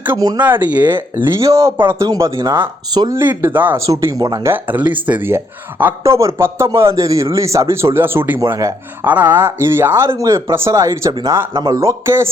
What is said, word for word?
இதுக்கு முன்னாடியே லியோ படத்துக்கும் பார்த்தீங்கன்னா சொல்லிட்டு தான் ஷூட்டிங் போனாங்க. ரிலீஸ் தேதியை அக்டோபர் பத்தொன்பதாம் தேதி ரிலீஸ் அப்படின்னு சொல்லி தான் ஷூட்டிங் போனாங்க. ஆனால் இது யாருக்கு ப்ரெஷர் ஆயிடுச்சு அப்படின்னா நம்ம லோகேஷ்